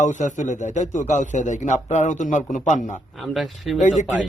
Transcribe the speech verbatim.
কাউসার চলে যায়, তাই তো? কাউসার দেয়, কিন্তু আপনার নতুন মাল কোনো পান না। আমরা